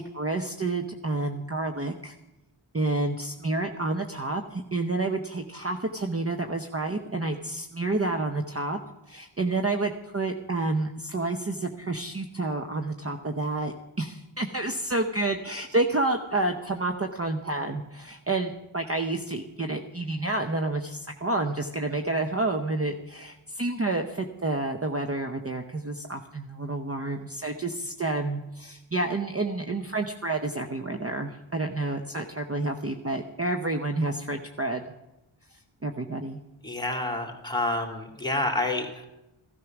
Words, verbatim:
roasted um, garlic and smear it on the top. And then I would take half a tomato that was ripe and I'd smear that on the top. And then I would put um, slices of prosciutto on the top of that. It was so good. They call it uh, tomato con pan. And like I used to get it eating out, and then I was just like, well, I'm just going to make it at home. And it seemed to fit the, the weather over there because it was often a little warm. So just, um, yeah, and, and, and French bread is everywhere there. I don't know, it's not terribly healthy, but everyone has French bread. Everybody. Yeah, um, yeah, I